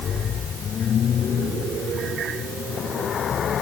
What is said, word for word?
(no speech)